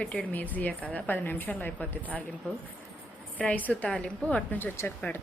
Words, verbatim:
పెట్టాడు మీజీయే కదా, పది నిమిషాల్లో అయిపోద్ది తాలింపు. రైస్ తాలింపు అటు నుంచి వచ్చాక పెడతాను.